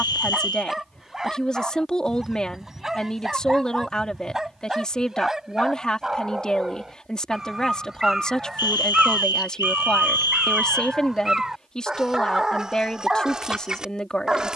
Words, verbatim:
pence a day. But he was a simple old man, and needed so little out of it that he saved up one halfpenny daily and spent the rest upon such food and clothing as he required. They were safe in bed. He stole out and buried the two pieces in the garden.